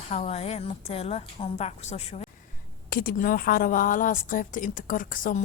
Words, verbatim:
waxaa waaye Nutella oon bac kusoo shubay kadibna waxaa rabaa alaas qaybta inta kor kasoo